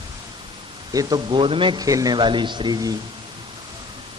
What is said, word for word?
ये तो गोद में खेलने वाली स्त्री जी,